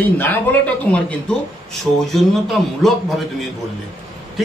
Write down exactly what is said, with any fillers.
এই না বলাটা তোমার কিন্তু সৌজন্যতামূলক ভাবে তুমি বললে।